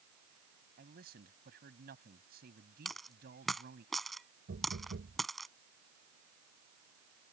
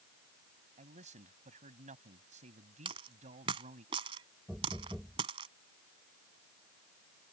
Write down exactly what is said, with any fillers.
I listened, but heard nothing save a deep, dull, groaning.